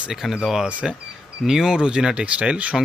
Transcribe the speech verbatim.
এখানে দেওয়া আছে নিউ রোজিনা টেক্সটাইল।